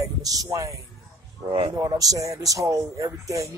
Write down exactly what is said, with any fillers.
the swing. Right. You know what I'm saying? This whole everything.